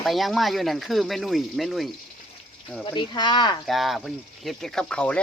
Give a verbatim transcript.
ไปย่างมาอยู่นั่นคือแม่นุ่ยแม่นุ่ยสวัสดีค่ะจ้าเพิ่นเฮ็ดกับเขาวแล้ว